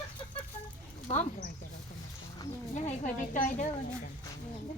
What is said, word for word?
พร้อมยังไงเคยได้จอยเด้อเนี่ย